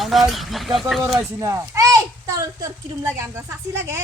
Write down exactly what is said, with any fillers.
আমরা ভিক্ষা করবার আইছি না। এই তোর তোর কিরম লাগে আমরা চাচি লাগে।